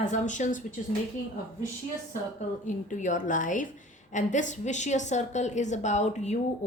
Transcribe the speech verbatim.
assumptions which is making a vicious circle into your life, and this vicious circle is about you